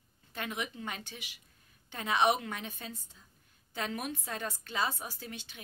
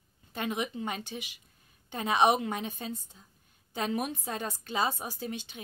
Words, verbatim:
Dein Rücken mein Tisch, deine Augen meine Fenster, dein Mund sei das Glas, aus dem ich trinke.